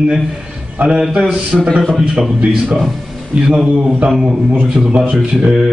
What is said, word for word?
Ale to jest taka kapliczka buddyjska i znowu tam możecie zobaczyć